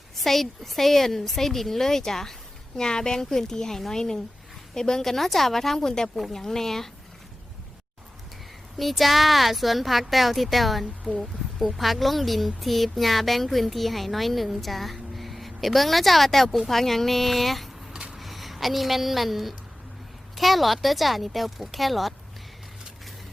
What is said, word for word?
ใส่ใส่ใส่ดินเลยจ้ะหญ้าแบ่งพื้นที่ให้น้อยหนึ่งไปเบิ่งกันเนาะจ้ะว่าทางพุ่นแต่ปลูกหยังแน่นี่จ้าสวนผักแต้วที่แต้วปลูกปลูกผักลงดินที่หญ้าแบ่งพื้นที่ให้น้อยหนึ่งจ้ะไปเบิ่งเนาะจ้ะว่าแต้วปลูกผักหยังแน่อันนี้มันมันแค่รอทเด้อจ้ะนี่แต้วปลูกแค่รอท